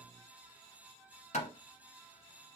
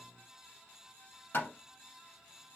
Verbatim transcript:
(no speech)